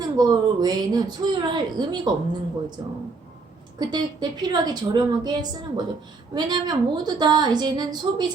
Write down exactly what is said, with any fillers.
거 외에는 소유를 할 의미가 없는 거죠. 그때 그때 필요하게 저렴하게 쓰는 거죠. 왜냐하면 모두 다 이제는 소비